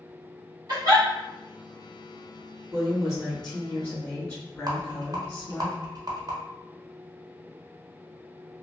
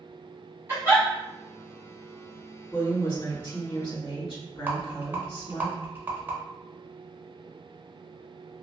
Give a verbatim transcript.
William was nineteen years of age, brown color, smart.